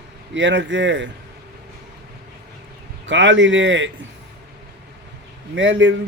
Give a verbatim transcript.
எனக்கு காலிலே மேலிருந்து